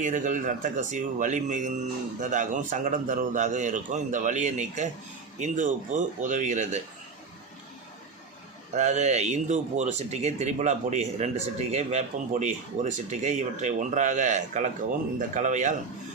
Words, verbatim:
ஈறுகளில் இரத்த கசிவு வலி மிகுந்ததாகவும் சங்கடம் தருவதாக இருக்கும். இந்த வலியை நீக்க இந்து உப்பு உதவுகிறது. அதாவது இந்து உப்பு ஒரு சிட்டிகை, திரிபலா பொடி ரெண்டு சிட்டிகை, வேப்பம் பொடி ஒரு சிட்டிகை, இவற்றை ஒன்றாக கலக்கவும். இந்த கலவையால்